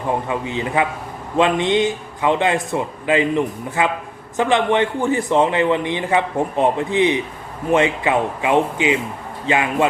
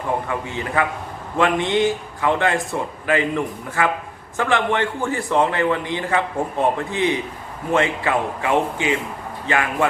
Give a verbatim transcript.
ทองทวีนะครับวันนี้เขาได้สดได้หนุ่มนะครับสำหรับมวยคู่ที่สองในวันนี้นะครับผมออกไปที่มวยเก่าเก๋าเกมอย่างวัน